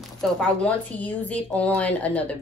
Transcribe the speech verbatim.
So if I want to use it on another